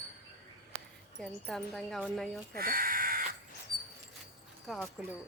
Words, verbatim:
ఎంత అందంగా ఉన్నాయో కదా కాకులు.